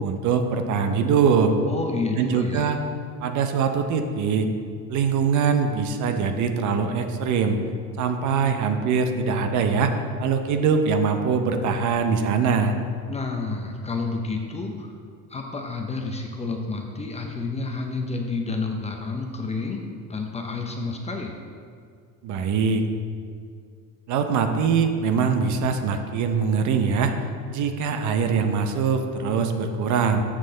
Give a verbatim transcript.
untuk bertahan hidup. Oh, iya Dan juga ya. juga pada suatu titik, lingkungan bisa jadi terlalu ekstrim sampai hampir tidak ada ya makhluk hidup yang mampu bertahan di sana. Nah, kalau begitu, apa ada risiko laut mati akhirnya hanya jadi danau garam kering tanpa air sama sekali? Baik, laut mati memang bisa semakin mengering ya jika air yang masuk terus berkurang.